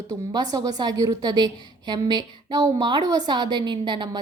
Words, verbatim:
ತುಂಬ ಸೊಗಸಾಗಿರುತ್ತದೆ. ಹೆಮ್ಮೆ ನಾವು ಮಾಡುವ ಸಾಧನೆಯಿಂದ ನಮ್ಮ